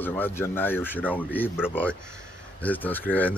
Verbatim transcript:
Mas gennaio uscirà un libro, poi sto scrivendo